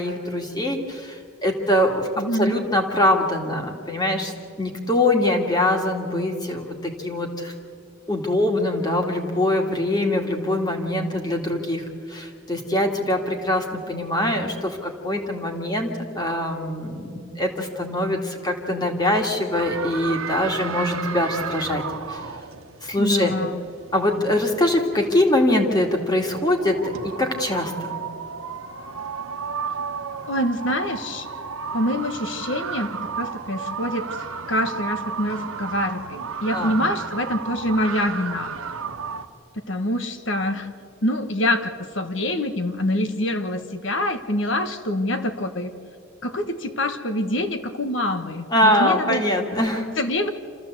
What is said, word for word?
своих друзей, это в Мгм. абсолютно оправдано. Понимаешь, никто не обязан быть вот таким вот удобным, да, в любое время, в любой момент для других. То есть я тебя прекрасно понимаю, что в какой-то момент, ам, это становится как-то навязчиво и даже может тебя раздражать. Слушай, Да. а вот расскажи, в какие моменты это происходит и как часто? Ой, ну знаешь, по моим ощущениям, это просто происходит каждый раз, как мы разговариваем. И я понимаю, Ага. что в этом тоже и моя вина. Потому что, ну, я как-то со временем анализировала себя и поняла, что у меня такой какой-то типаж поведения, как у мамы. Вот мне А, надо понятно. все время